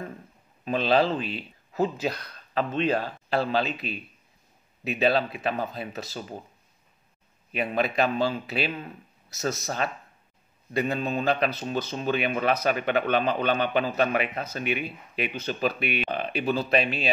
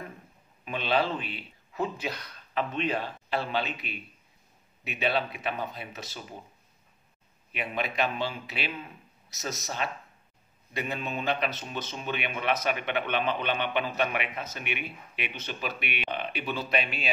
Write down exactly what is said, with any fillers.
melalui hujjah Abuya Al-Maliki di dalam kitab Mafahim tersebut, yang mereka mengklaim sesat dengan menggunakan sumber-sumber yang berasal daripada ulama-ulama panutan mereka sendiri, yaitu seperti uh, Ibnu Taimiyah